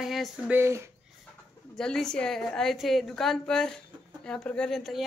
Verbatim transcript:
हैं सुबह जल्दी से आए थे दुकान पर, यहाँ पर कर रहे हैं तैयार।